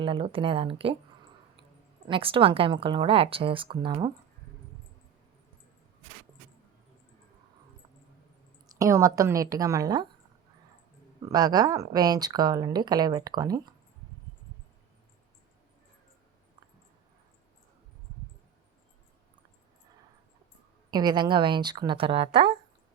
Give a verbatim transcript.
పిల్లలు తినేదానికి. నెక్స్ట్ వంకాయ ముక్కలను కూడా యాడ్ చేసుకుందాము. ఇవి మొత్తం నీట్గా మళ్ళీ బాగా వేయించుకోవాలండి కలిగి పెట్టుకొని. ఈ విధంగా వేయించుకున్న తర్వాత